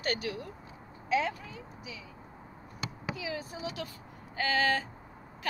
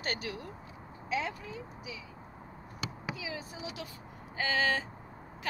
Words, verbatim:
I do every day. Here is a lot of uh,